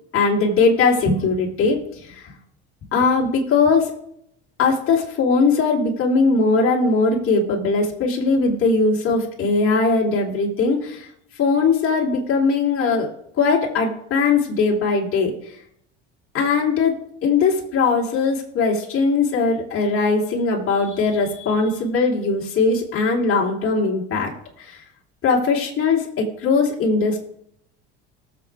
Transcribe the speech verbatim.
and the data security. Uh, because as the phones are becoming more and more capable, especially with the use of A I and everything, phones are becoming uh, quite advanced day by day. And uh, in this process, questions are arising about their responsible usage and long term impact. Professionals across industries